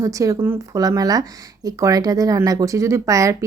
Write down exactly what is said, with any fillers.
হচ্ছে এরকম খোলামেলা এই কড়াইটাতে রান্না করছি। যদি পায়ার